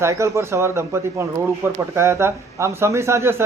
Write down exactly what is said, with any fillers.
Cycle પર સવાર દંપતી પણ રોડ ઉપર પટકાયા હતા. આમ સમી સાંજે